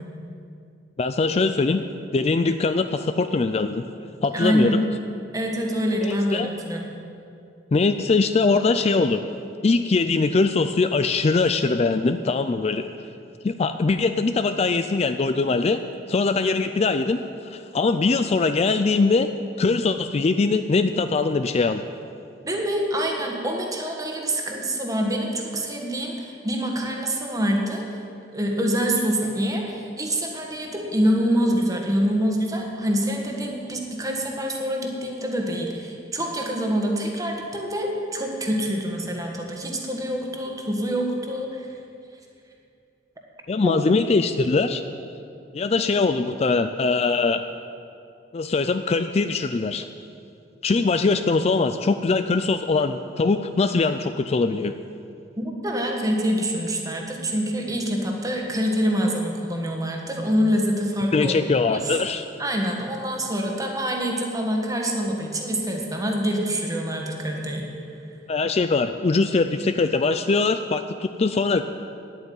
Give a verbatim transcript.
Ben sana şöyle söyleyeyim. Deli'nin dükkanında pasaport mu ödedin? Hatırlamıyorum. Aynen. Evet evet öyleydi, ben de öyle Neyse. hatırlıyorum. Neyse işte orada şey oldu. İlk yediğini köri sosluyu aşırı aşırı beğendim. Tamam mı böyle? Ya, Bir, bir, bir tabak daha yesim geldi doyduğum halde. Sonra zaten yarın gidip bir daha yedim. Ama bir yıl sonra geldiğimde köri soslu yediğini ne bir tat aldım ne bir şey aldım. Değil mi? Aynen. O mekanın öyle bir sıkıntısı var. Benim çok sevdiğim bir makarnası vardı. Ee, özel sos diye. İlk seferde yedim. İnanılmaz güzel, inanılmaz güzel. Hani senin dediğin biz birkaç sefer sonra gittiğimde de değil. Çok yakın zamanda tekrar gittim ve çok kötüydü mesela tadı. Hiç tadı yoktu, tuzu yoktu. Ya malzemeyi değiştirdiler ya da şey oldu muhtemelen. Ee, nasıl söylesem kaliteyi düşürdüler. Çünkü başka bir açıklaması olmaz. Çok güzel köri sos olan tavuk nasıl bir anda çok kötü olabiliyor? Muhtemelen kaliteyi düşürmüşlerdir. Çünkü ilk etapta kaliteli malzeme kullanıyorlardır. Onun lezzeti farklı Seni olabilir. çekiyorlardır. Aynen. Ondan sonra da maliyeti falan karşılamadığı için ister istemez geri düşürüyorlardır kaliteyi. Her şey var. Ucuz fiyat yüksek kalite başlıyorlar. Baktı tuttu sonra